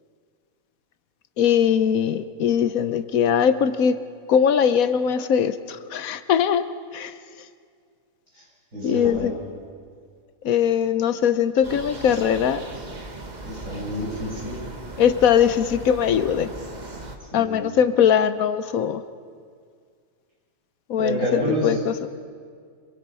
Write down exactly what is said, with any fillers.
Y, y dicen de que, ay, porque cómo la I A no me hace esto. Y es de- eh, no sé, siento que en mi carrera está difícil que me ayude, al menos en planos o, o en ese tipo de cosas.